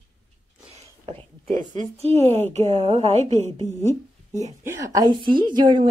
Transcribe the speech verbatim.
Okay, this is Diego. Hi, baby. Yes, I see you, Jordan.